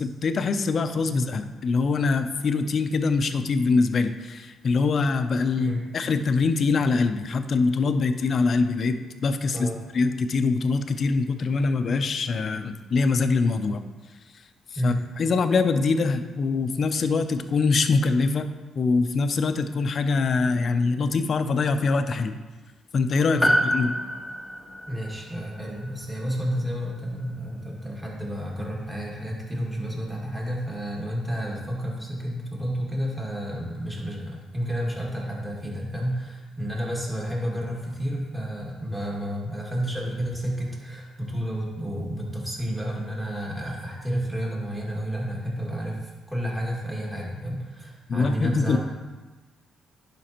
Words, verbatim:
ابتديت احس بقى خلاص بزهق، اللي هو انا في روتين كده مش لطيف بالنسبه لي. اللي هو بقى ال- اخر التمرين تقيل على قلبي، حتى البطولات بقت تقيله على قلبي، بقيت بفكس اه. لسفريات كتير وبطولات كتير من كتر ما انا ما بقاش آه، ليا مزاج للموضوع. مم. فعايز العب لعبه جديده وفي نفس الوقت تكون مش مكلفه، وفي نفس الوقت تكون حاجه يعني لطيفه اعرف اضيع فيها وقت حلو. فانت ايه رايك في الكلام ده؟ ماشي، آه، حلو. بس هي بص، هو انت زي ما قلت، انت قلت حد بجرب حاجات كتير ومش بثبت على حاجة. فلو انت بتفكر في سكة بطولات وكده، فمش مش يمكن انا مش اكتر حد افيدك، فاهم؟ ان انا بس بحب اجرب كتير، فما ما ما دخلتش قبل كده في سكة بطولة وب- وبالتفصيل بقى، وان انا احترف رياضة معينة اوي. لا، انا بحب ابقى عارف كل حاجة في اي حاجة، فاهم؟ والله عندي بجد نبذة. كنت